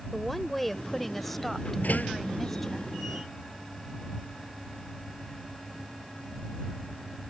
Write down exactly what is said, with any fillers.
The one way of putting a stop to murdering mischief